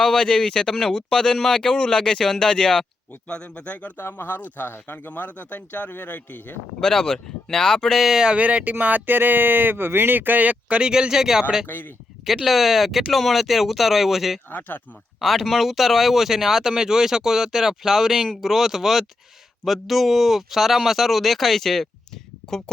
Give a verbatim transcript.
આવવા જેવી છે તમને ઉત્પાદનમાં કેવડું લાગે છે અંદાજે આ ઉત્પાદન બધા કરતા આમાં સારું થાય કારણ કે મારે તો ત્રણ ચાર વેરાયટી છે બરાબર ને આપણે આ વેરાયટીમાં અત્યારે વીણી એક કરી ગયેલ છે કે આપણે કરી કેટલો કેટલો મણ અત્યારે ઉતારો આવ્યો છે આઠ આઠ મણ આઠ મણ ઉતારો આવ્યો છે ને આ તમે જોઈ શકો છો અત્યારે ફ્લાવરિંગ ગ્રોથ વધ બધું સારામાં સારું દેખાય છે ખૂબ